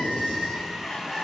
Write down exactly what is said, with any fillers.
(no speech)